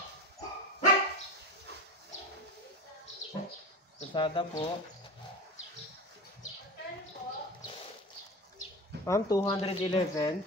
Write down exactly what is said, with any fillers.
Kasada po. Ma'am, two hundred eleven.